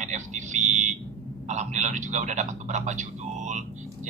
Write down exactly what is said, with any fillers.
main F T V, alhamdulillah juga udah dapat beberapa judul.